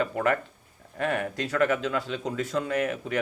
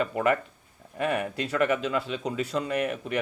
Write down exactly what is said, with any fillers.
product, হ্যাঁ তিনশো টাকার জন্য আসলে কন্ডিশনে কুরিয়ার